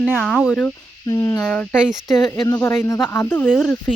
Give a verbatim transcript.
പിന്നെ ആ ഒരു ടേസ്റ്റ് എന്ന് പറയുന്നത് അത് വേറൊരു